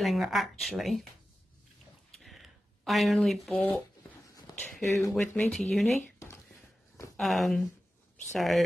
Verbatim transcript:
That actually I only bought two with me to uni, um, so